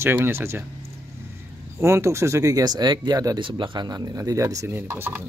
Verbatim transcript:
C U-nya saja. Untuk Suzuki G S X dia ada di sebelah kanan nih. Nanti dia di sini nih posisinya.